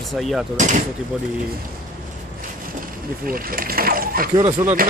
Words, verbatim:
bersagliato da questo tipo di, di furto. A che ora sono